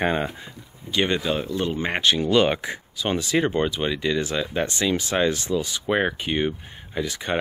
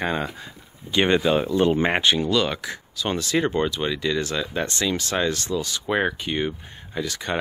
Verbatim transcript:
kind of give it a little matching look. So on the cedar boards, what I did is I, that same size little square cube, I just cut